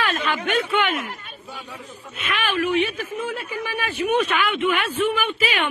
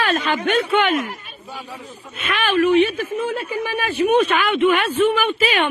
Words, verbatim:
صالحة بالكل، حاولوا يدفنوا لكن ما نجموش، عاودوا هزوا موتاهم.